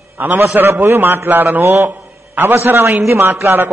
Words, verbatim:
అనవసరపోయి మాట్లాడను, అవసరమైంది మాట్లాడకు.